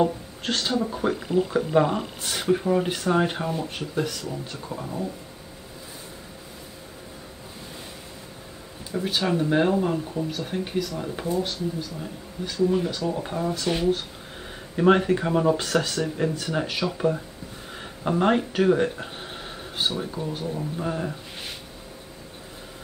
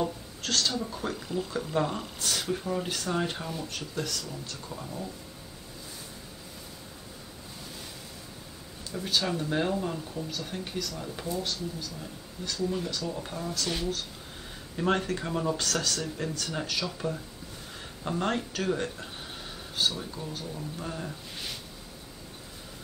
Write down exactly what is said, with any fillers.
I'll just have a quick look at that before I decide how much of this one to cut out. Every time the mailman comes, I think he's like the postman, who's like, this woman gets a lot of parcels. You might think I'm an obsessive internet shopper. I might do it so it goes along there.